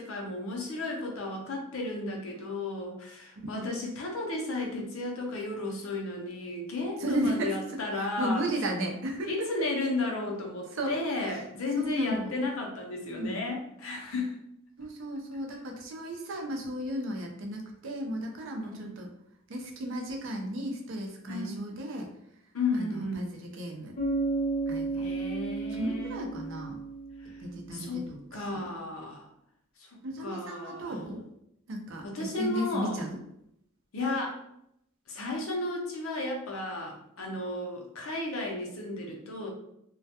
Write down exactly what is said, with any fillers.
世界も面白いことは分かってるんだけど、私ただでさえ徹夜とか夜遅いのにゲームまでやったら無理だね。いつ寝るんだろうと思って全然やってなかったんですよね。そうそうそう、だから私も一切まあそういうのはやってなくて、もうだからもうちょっとね、隙間時間にストレス解消で、うん、あのパズルゲーム、あのそれぐらいかな、デジタルそっデトックス。か、そっのぞみさんはどか。うなんか 私 エスエヌエス 見ちゃう？も、いや、最初のうちはやっぱ、あの、海外に住んでると、